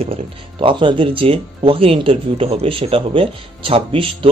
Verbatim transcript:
পারেন। তো আপনাদের যে ওয়াক ইন ইন্টারভিউটা হবে সেটা হবে ছাব্বিশ